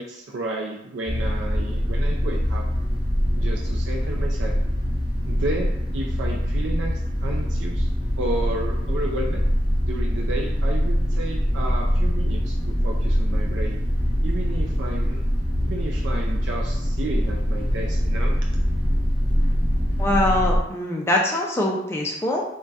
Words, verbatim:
It's right when I when I wake up, just to center myself. Then, if I'm feeling anx- anxious or overwhelmed during the day, I will take a few minutes to focus on my brain, even if I'm even if I'm just sitting at my desk, you know. Well, mm, that sounds so peaceful.